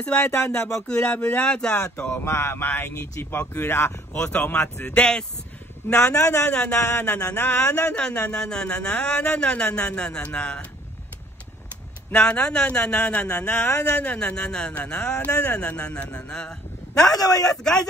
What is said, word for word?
忘れたんだ僕らブラザーと、まあ毎日僕らお粗末です。ななななななななななななななななななななななななななななななななななななななななななななななな。何度も言います。外